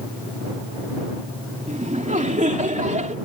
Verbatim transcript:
(no speech)